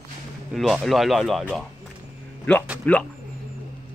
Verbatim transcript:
일로 와, 일로 와, 일로 와, 일로 와, 일로 와, 일로 와, 일로 와.